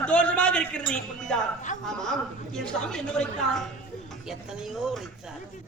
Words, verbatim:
சந்தோஷமாக இருக்கிறது நீ புண்ணிதான். ஆமாம், என் சாமி என்ன உரைத்தார்? எத்தனையோ உரைத்தார்.